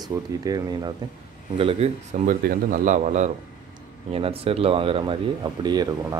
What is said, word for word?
ஊற்றிக்கிட்டே இருந்தீங்கன்னா உங்களுக்கு செம்பருத்தி கன்று நல்லா வளரும். நீங்கள் நர்சரியில் வாங்குற மாதிரியே அப்படியே இருக்கும்.